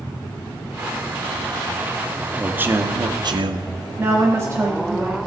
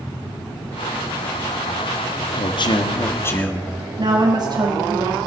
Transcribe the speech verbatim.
Oh, Jim, oh, Jim. Now I must tell you who I am.